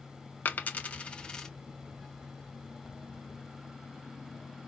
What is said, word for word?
(no speech)